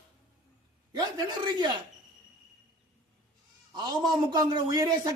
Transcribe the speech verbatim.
ஏன் திணறீங்க? அமமுகங்கிற உயரே